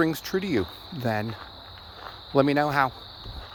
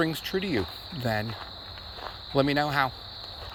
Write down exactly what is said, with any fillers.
rings true to you, then let me know how.